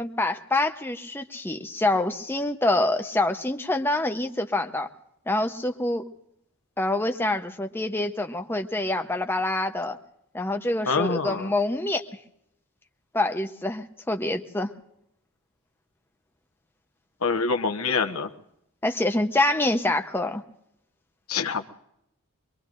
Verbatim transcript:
把八具尸体小心的小心称当的依次放倒，然后似乎，然后魏仙儿就说：“爹爹怎么会这样？巴拉巴拉的。”然后这个时候有个蒙面，哦、不好意思，错别字。哦，有一个蒙面的。他写成加面侠客了。加。